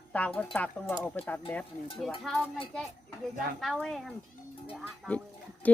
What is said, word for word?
ตามก็ตัดต้องว่าออกไปตัดแบบนี้คือว่าเท่าไม่ใช่เดี๋ยวยัดเอาไว้ทำเดี๋ยวอัดเอาไว้